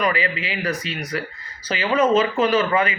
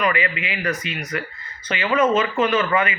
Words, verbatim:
Behind the scenes. So எவ்வளோ work வந்து ஒரு ப்ராஜெக்ட்